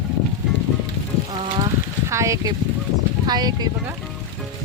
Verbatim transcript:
हा एक आहे हा एक आहे बघा.